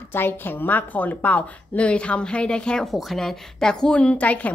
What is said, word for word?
ใจแข็งมากพอหรือเปล่าเลยทำให้ได้แค่หกคะแนนแต่คุณใจแข็ง